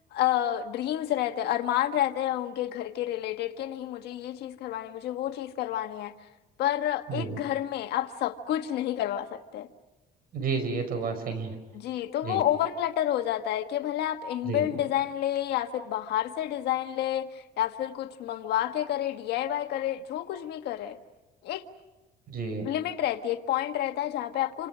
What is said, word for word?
अ, dreams रहते हैं, अरमान रहते हैं उनके घर के रिलेटेड कि नहीं मुझे ये चीज़ करवानी है, मुझे वो चीज़ करवानी है। पर जी। एक घर में आप सब कुछ नहीं करवा सकते। जी, जी, ये तो बात सही है। जी, तो वो जी, ओवर क्लटर हो जाता है कि भले आप इनबिल्ट जी, डिज़ाइन लें या फिर बाहर से डिज़ाइन लें या फिर कुछ मँगवा के करें, डीआईवाई करें, जो कुछ भी करें, एक जी, लिमिट रहती है, एक पॉइंट रहता है जहाँ पे आपको